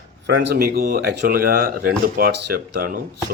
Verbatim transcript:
Friends మీకు యాక్చువల్గా రెండు పార్ట్స్ చెప్తాను. సో